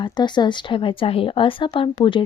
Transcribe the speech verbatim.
तसंच ठेवायचं आहे. असं पण पूजेत